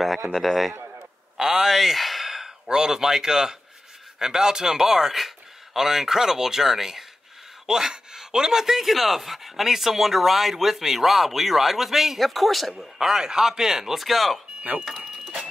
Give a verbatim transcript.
back in the day. I, World of Micah, am about to embark on an incredible journey. What, what am I thinking of? I need someone to ride with me. Rob, will you ride with me? Yeah, of course I will. All right, hop in. Let's go. Nope.